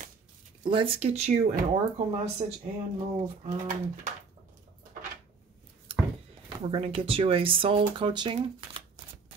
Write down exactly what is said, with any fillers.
let's get you an oracle message and move on. We're going to get you a soul coaching